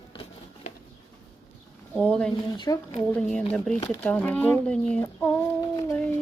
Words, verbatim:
Оленячок, олені, не бриті та не голені, олень.